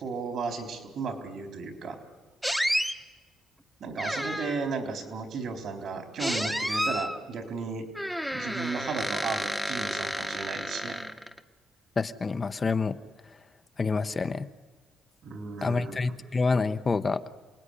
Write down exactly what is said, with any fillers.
オーバーシンクちょっとうまく言うというか、なんかそれでなんかそこの企業さんが興味持ってくれたら逆に自分の肌と合う企業さんかもしれないですしね。確かに、まあそれもありますよね。うあまり取りん。繕わない方が